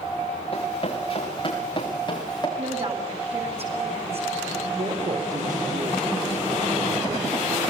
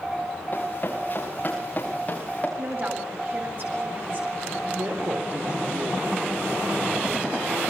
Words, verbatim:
No doubt.